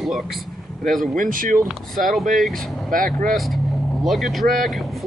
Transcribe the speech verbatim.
looks. It has a windshield, saddlebags, backrest, luggage rack,